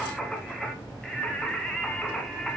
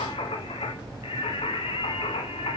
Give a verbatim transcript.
(no speech)